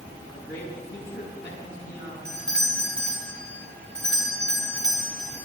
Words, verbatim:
great future.